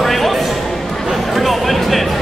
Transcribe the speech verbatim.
Ravens, here we go, Wednesday.